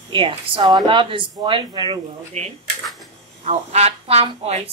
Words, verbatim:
Yeah, so I'll allow this boil very well. Then I'll add palm oil.